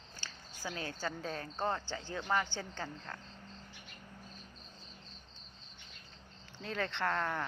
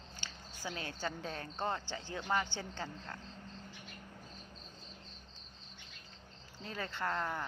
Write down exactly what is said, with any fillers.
เสน่ห์จันแดงก็จะเยอะมากเช่นกันค่ะนี่เลยค่ะ